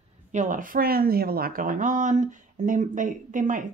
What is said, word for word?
you have a lot of friends, you have a lot going on, and they, they, they might